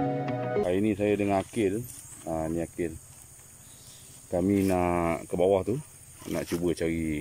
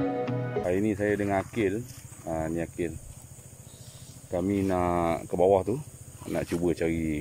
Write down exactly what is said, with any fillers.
Hari ni saya dengan Akil. Ha, ni Akil. Kami nak ke bawah tu, nak cuba cari